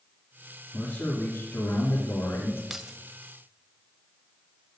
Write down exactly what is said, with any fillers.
Mercer reached around the door into